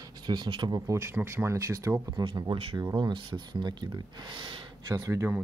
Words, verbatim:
Соответственно, чтобы получить максимально чистый опыт, нужно больше и урона, естественно, накидывать. Сейчас введем